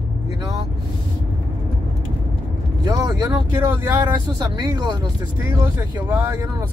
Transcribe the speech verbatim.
you know. Yo, yo no quiero odiar a esos amigos, los testigos de Jehová, yo no los